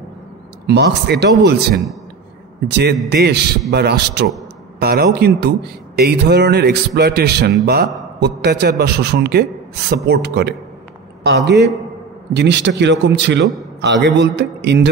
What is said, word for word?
Marks এটাও বলছেন যে দেশ বা রাষ্ট্র তারাও কিন্তু এই ধরনের এক্সপ্লয়টেশন বা অত্যাচার বা শোষণকে সাপোর্ট করে। আগে জিনিসটা কীরকম ছিল? আগে বলতে ইন্ডিয়ান